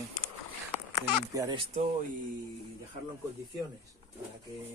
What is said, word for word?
de limpiar esto y dejarlo en condiciones para que